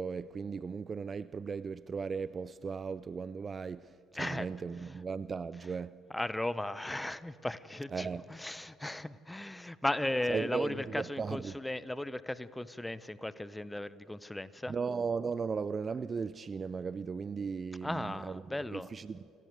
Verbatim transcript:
e quindi comunque non hai il problema di dover trovare posto auto quando vai, certamente è un vantaggio, eh. A Roma il parcheggio. Eh. Ma eh, lavori, per caso in consulen- lavori per caso in consulenza in qualche azienda per- di consulenza? No, no, no, no, lavoro nell'ambito del cinema, capito? Quindi Ah, ho bello. uffici di